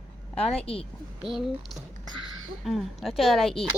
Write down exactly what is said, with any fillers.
แล้วอะไรอีกเป็นค่ะอืมแล้วเจออะไรอีก